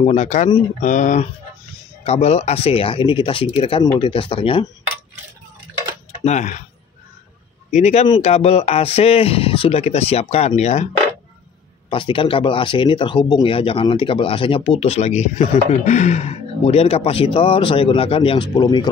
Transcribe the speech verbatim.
Menggunakan uh, kabel A C ya. Ini kita singkirkan multitesternya. Nah, ini kan kabel A C sudah kita siapkan ya. Pastikan kabel A C ini terhubung ya, jangan nanti kabel A C-nya putus lagi. Kemudian kapasitor saya gunakan yang sepuluh mikro.